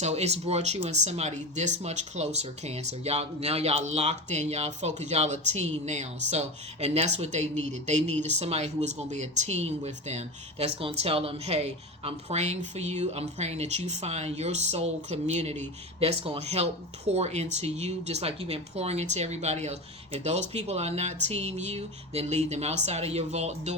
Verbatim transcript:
So it's brought you and somebody this much closer, Cancer. Y'all now y'all locked in, y'all focused, y'all a team now. So, and that's what they needed. They needed somebody who was going to be a team with them. That's going to tell them, hey, I'm praying for you. I'm praying that you find your soul community that's going to help pour into you, just like you've been pouring into everybody else. If those people are not team you, then leave them outside of your vault door.